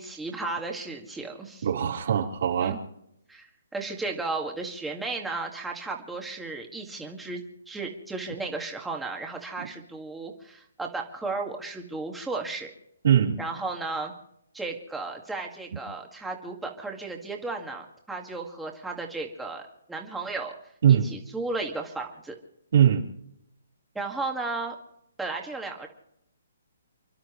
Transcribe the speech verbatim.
奇葩的事情。哇，好嗯，啊，呃，是这个我的学妹呢，她差不多是疫情之之，就是那个时候呢，然后她是读呃本科儿，我是读硕士。嗯然后呢，这个在这个她读本科儿的这个阶段呢，她就和她的这个男朋友一起嗯租了一个房子。嗯然后呢，本来这个两个